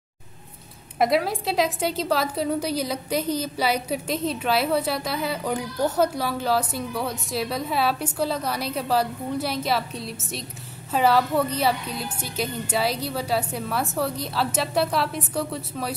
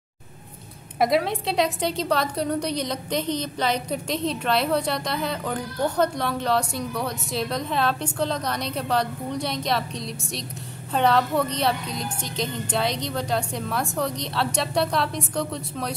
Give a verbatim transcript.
अगर मैं इसके टेक्सचर की बात करूं तो ये लगते ही अप्लाई करते ही ड्राई हो जाता है और बहुत लॉन्ग लास्टिंग, बहुत स्टेबल है। आप इसको लगाने के बाद भूल जाएं कि आपकी लिपस्टिक खराब होगी, आपकी लिपस्टिक कहीं जाएगी, बट ऐसे मस्त होगी। अब जब तक आप इसको कुछ